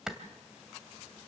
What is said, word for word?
(no speech)